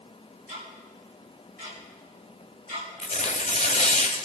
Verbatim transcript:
(no speech)